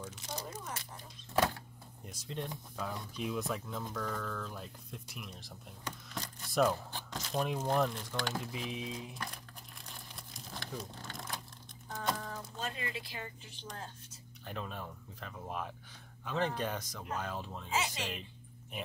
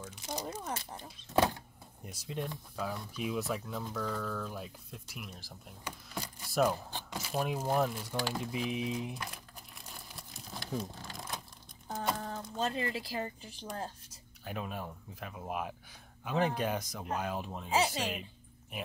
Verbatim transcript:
Oh, we don't have Meadows. Yes, we did. Um, he was like number like fifteen or something. So, twenty-one is going to be who? Um, what are the characters left? I don't know. We have a lot. I'm gonna um, guess a wild one and just say